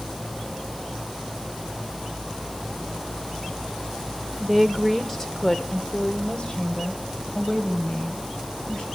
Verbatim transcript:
They agreed to put Ophelia in his chamber, awaiting me.